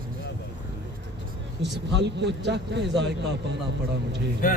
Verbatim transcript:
उस फल को चख के जायका पाना पड़ा मुझे।